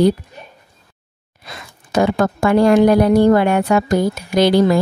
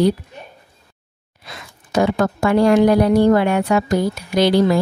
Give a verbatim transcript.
तर पप्पाने आणलेल्यानी वड्याचा पीठ रेडीमेड